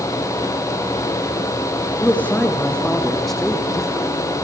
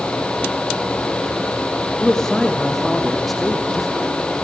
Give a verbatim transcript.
You'll find my father extremely difficult.